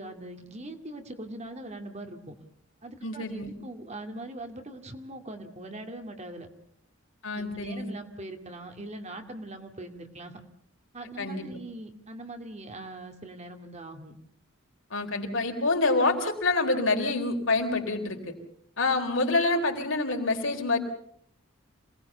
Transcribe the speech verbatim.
அந்த ஏத்தி வச்ச கொஞ்ச நாள் தான் விளையாண்ட மாரி இருக்கும். ம். அதுக்கப்புறம் அது சரிங்க. எதுக்கு அது மாரி அது பாட்டுக்கு சும்மா உட்காந்துருக்கும். விளையாடவே மாட்டா அதுல. ஆ நமக்கு நேரம் சரிங்க. இல்லாம போயிருக்கலாம். இல்ல நாட்டம் இல்லாம போயிருந்திருக்கலாம். அ அந்த மாதிரி கண்டிப்பா. அந்த மாதிரி அ சில நேரம் வந்து ஆகும். ஆ கண்டிப்பா. இப்போ இந்த WhatsAppலாம் நம்மளுக்கு நெறைய யூ பயன்பட்டுட்டு இருக்கு. ஆ முதல்லலாம் பார்த்தீங்கன்னா, நம்மளுக்கு மெசேஜ் மாரி